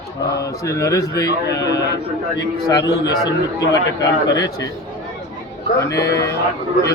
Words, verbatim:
શ્રી નરેશભાઈ એક સારું વ્યસન મુક્તિ માટે કામ કરે છે અને